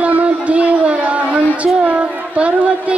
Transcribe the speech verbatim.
मध्ये वराहं च पर्वते